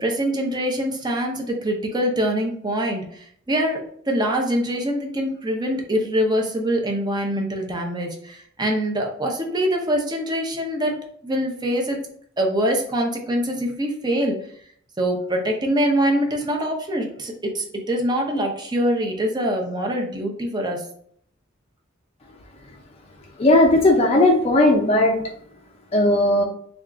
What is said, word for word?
Present generation stands at a critical turning point. We are the last generation that can prevent irreversible environmental damage, and uh, possibly the first generation that will face its uh, worst consequences if we fail. So protecting the environment is not optional. It's, it's it is not a luxury. It is a moral duty for us. Yeah, that's a valid point, but uh,